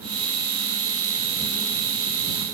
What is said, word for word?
(no speech)